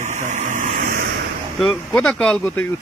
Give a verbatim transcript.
तो कोता काल गो तो